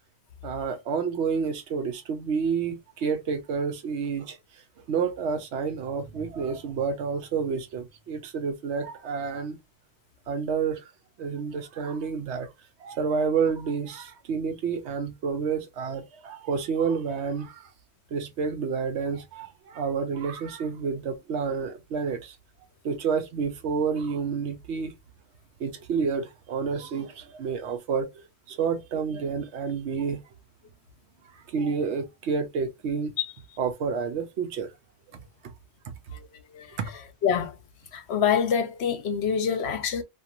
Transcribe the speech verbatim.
Uh, ongoing stories to be caretakers is not a sign of weakness but also wisdom. It reflects an under understanding that survival, destiny, and progress are possible when respect guidance our relationship with the plan- planets. The choice before humanity is cleared. Ownership may offer short-term gain and be clear- caretaking offer as a future. Yeah, while that the individual action